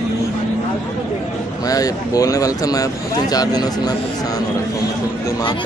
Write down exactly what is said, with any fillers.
मैं बोलने वाला था, मैं तीन चार दिनों से मैं परेशान हो रखा हूँ, मतलब दिमाग